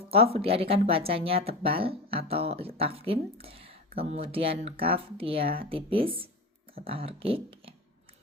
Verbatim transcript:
Qaf dia kan bacanya tebal atau tafkhim, kemudian kaf dia tipis atau tarkik.